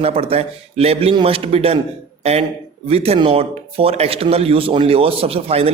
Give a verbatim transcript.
पड़ता है। Labelling must be done and with A note for external use only, और सबसे फाइनल